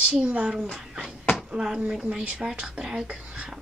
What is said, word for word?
Zien waarom, waarom ik mijn zwaard gebruik. Gaan